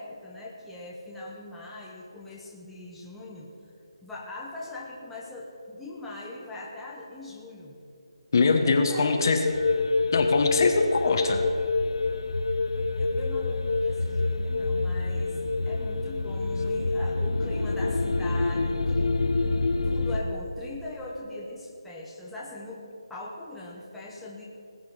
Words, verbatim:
época, né, que é final de maio e começo de junho, a festa daqui começa de maio e vai até em julho. Meu Deus, como que vocês... Não, como que vocês não gostam? Eu, eu não acredito desse jeito não, mas é muito bom. E, a, o clima da cidade, tudo, tudo é bom. trinta e oito dias de festas, assim, no palco grande, festa de